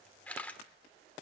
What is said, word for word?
(no speech)